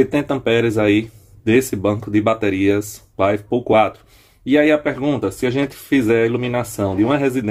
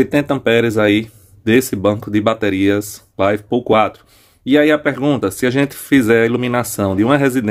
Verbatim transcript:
oitenta amperes aí desse banco de baterias LivePool quatro. E aí a pergunta, se a gente fizer a iluminação de uma residência